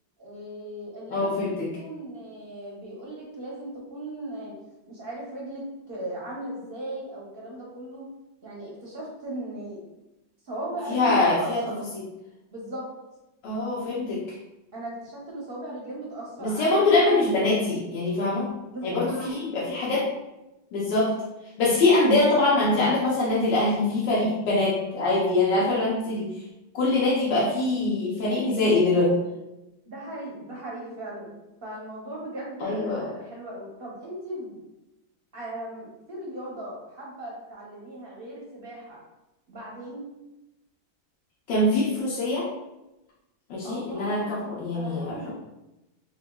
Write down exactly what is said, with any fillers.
ال- اللي اه، هي فهمتك. بتكون آه، بيقولك لازم تكون آه، مش عارف رجلك آه، عاملة ازاي او الكلام ده كله. يعني اكتشفت ان صوابع رجلي فيها فيها بتأثر. تفاصيل. بالظبط. اه، فهمتك. انا اكتشفت ان صوابع الرجلين بتأثر بس هي على برضو لعبة مش بناتي، يعني فاهمة؟ يعني برضو في بالظبط. بيبقى في حاجات. بالظبط. بس في أندية طبعا، ما انت عندك مثلا النادي الأهلي في فريق بنات عادي، يعني عارفة لو انت كل نادي بقى فيه فريق نسائي دلوقتي. ده حقيقي، ده حقيقي فعلا. فالموضوع بجد ايوه. آه، حلو قوي. طب انتي آم، في رياضة حابة تتعلميها غير السباحة بعدين؟ كان في الفروسية. ماشي، ان الله. انا اركب انا يعني. بحبها.